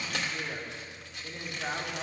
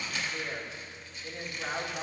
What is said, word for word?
There. In his brow,